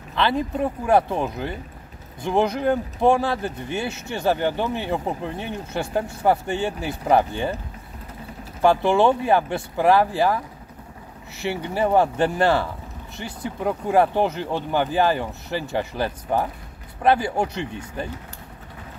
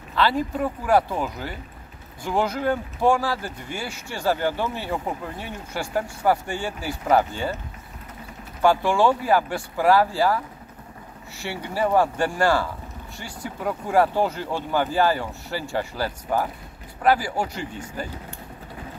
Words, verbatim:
ani prokuratorzy. Złożyłem ponad dwieście zawiadomień o popełnieniu przestępstwa w tej jednej sprawie. Patologia bezprawia sięgnęła dna. Wszyscy prokuratorzy odmawiają wszczęcia śledztwa w sprawie oczywistej.